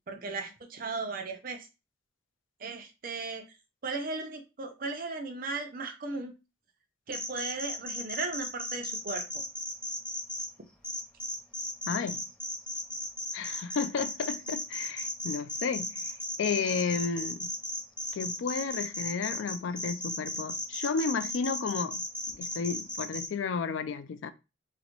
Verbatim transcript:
porque la he escuchado varias veces. Este, ¿cuál es el único, cuál es el animal más común que puede regenerar una parte de su cuerpo? Ay. No sé. Eh, que puede regenerar una parte de su cuerpo. Yo me imagino como, estoy por decir una barbaridad quizás,